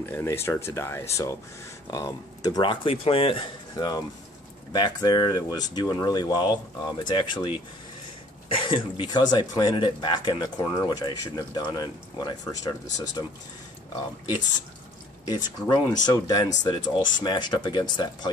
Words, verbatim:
and they start to die. So um, the broccoli plant um, back there that was doing really well, um, it's actually because I planted it back in the corner, which I shouldn't have done when I first started the system. Um, it's it's grown so dense that it's all smashed up against that pipe.